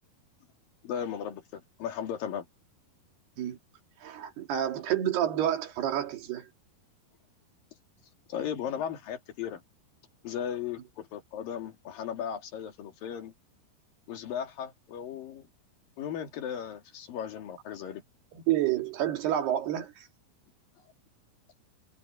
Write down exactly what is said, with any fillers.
دايما رب بخير، انا الحمد لله تمام. مم. آه بتحب تقضي وقت فراغك ازاي؟ طيب وانا بعمل حاجات كتيره زي كرة القدم، وأحيانا بلعب سله فلوفين وسباحه و... ويومين كده في الاسبوع جيم او حاجه زي دي. بتحب تلعب عقلة؟